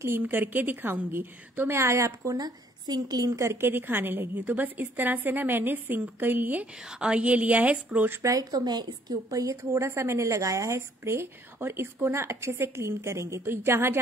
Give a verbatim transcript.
Clean करके दिखाऊंगी। तो मैं आज आपको ना सिंक क्लीन करके दिखाने लगी हूँ। तो बस इस तरह से ना मैंने सिंक के लिए ये लिया है स्क्रॉच ब्राइट। तो मैं इसके ऊपर ये थोड़ा सा मैंने लगाया है स्प्रे और इसको ना अच्छे से क्लीन करेंगे। तो जहां